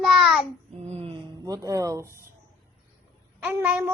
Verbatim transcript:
Dad. Mm, what else? And my mom.